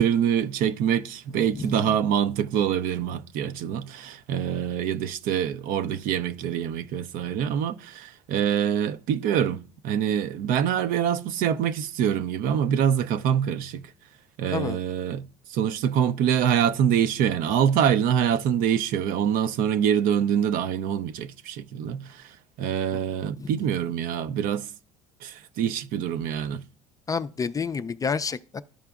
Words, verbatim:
Sırrını çekmek belki daha mantıklı olabilir maddi açıdan. Ee, Ya da işte oradaki yemekleri yemek vesaire ama e, bilmiyorum. Hani ben harbi Erasmus yapmak istiyorum gibi ama biraz da kafam karışık. Ama Ee, Sonuçta komple hayatın değişiyor yani. altı aylığına hayatın değişiyor ve ondan sonra geri döndüğünde de aynı olmayacak hiçbir şekilde. Ee, bilmiyorum ya, biraz değişik bir durum yani. abi dediğin gibi gerçekten